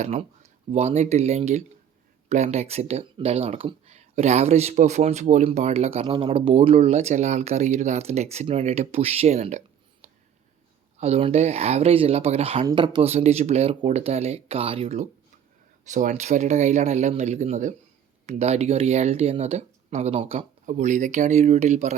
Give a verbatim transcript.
കാരണം വന്നിട്ടില്ലെങ്കിൽ പ്ലെയറിൻ്റെ എക്സിറ്റ് എന്തായാലും നടക്കും. ഒരു ആവറേജ് പെർഫോമൻസ് പോലും പാടില്ല, കാരണം നമ്മുടെ ബോർഡിലുള്ള ചില ആൾക്കാർ ഈ ഒരു താരത്തിൻ്റെ എക്സിറ്റിന് വേണ്ടിയിട്ട് പുഷ് ചെയ്യുന്നുണ്ട്. അതുകൊണ്ട് ആവറേജ് അല്ല, പകരം ഹൺഡ്രഡ് പെർസെൻറ്റേജ് പ്ലെയർ കൊടുത്താലേ കാര്യമുള്ളൂ. സോ അൻസു ഫാറ്റിയുടെ കയ്യിലാണ് എല്ലാം നൽകുന്നത്. എന്തായിരിക്കും റിയാലിറ്റി എന്നത് നമുക്ക് നോക്കാം. അപ്പോൾ ഇതൊക്കെയാണ് ഈ വീഡിയോയിൽ പറയുന്നത്.